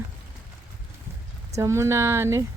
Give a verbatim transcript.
જમુના અને